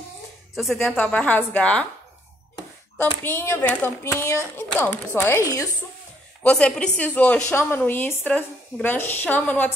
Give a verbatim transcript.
Se você tentar, vai rasgar. Tampinha, vem a tampinha. Então, pessoal, é isso. Você precisou, chama no Insta, chama no WhatsApp.